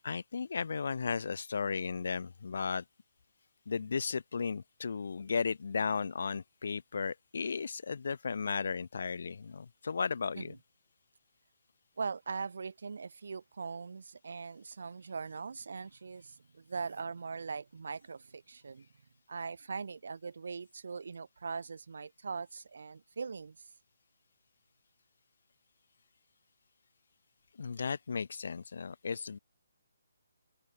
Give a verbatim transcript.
I think everyone has a story in them, but the discipline to get it down on paper is a different matter entirely. You know? So, what about you? Mhm. Well, I've written a few poems and some journals entries that are more like microfiction. I find it a good way to, you know, process my thoughts and feelings. That makes sense. You know? It's